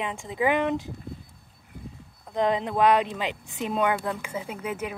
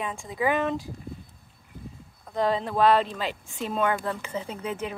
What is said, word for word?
down to the ground. Although in the wild you might see more of them because I think they did